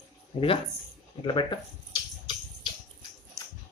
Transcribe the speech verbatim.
ఇదిగా ఇట్లా పెట్ట